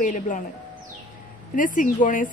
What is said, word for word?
available ആണ്. ഇത് സിങ്കോണിയസ്